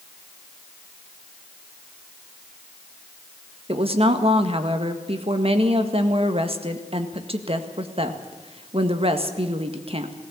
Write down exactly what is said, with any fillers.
It was not long, however, before many of them were arrested and put to death for theft, when the rest speedily decamped.